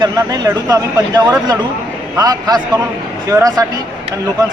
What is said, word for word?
करणार नाही, लढू तर आम्ही पंजाबवरच लढू, हा खास करून शहरासाठी आणि लोकांसाठी.